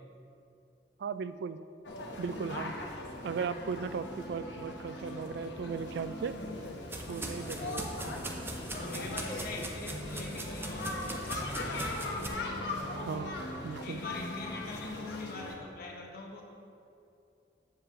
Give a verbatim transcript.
हाँ बिल्कुल, बिल्कुल हाँ। अगर आपको इतना टॉपिक और बहुत कंसर्न हो रहा है तो मेरे ख्याल से तो नहीं बेटर हाँ बिल्कुल।